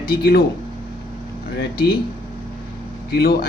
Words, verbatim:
reticulo reticulo